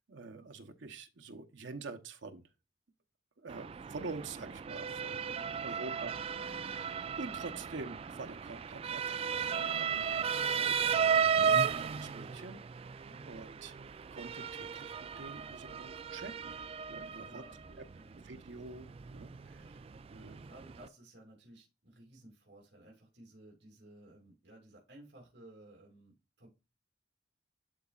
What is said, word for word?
Äh, also wirklich so jenseits von äh, von uns, sage ich mal, von Europa. Und trotzdem war der Kontakt einfach das Mädchen und konnte täglich mit denen also auch chatten, ne, über Ja. WhatsApp, Video, ne? Ja, Äh, grade das ist ja natürlich 'n Riesenvorteil. Einfach diese diese, ähm ja, diese einfache, ähm, Ver